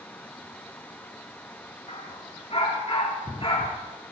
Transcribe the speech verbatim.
(no speech)